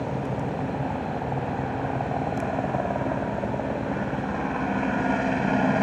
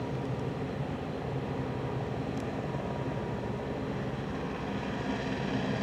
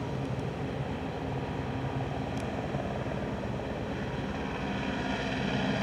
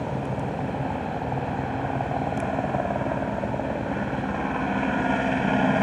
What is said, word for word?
(no speech)